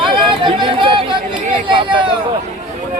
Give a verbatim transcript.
दिल्ली से भी मिल रही है